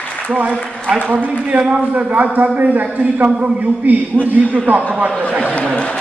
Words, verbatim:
So I, I publicly announced that Raj Thackeray has actually come from U P. Who is he to talk about the taxi driver?